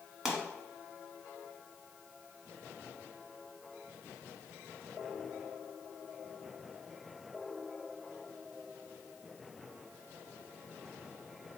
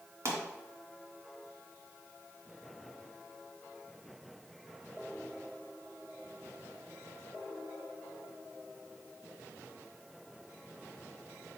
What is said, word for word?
(no speech)